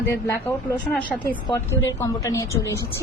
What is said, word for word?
Black out lotion আর সাথে spot কিউরের কম্বোটা নিয়ে চলে এসেছি।